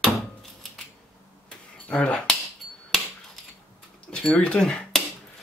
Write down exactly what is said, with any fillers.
Alter. Ich bin wirklich drin.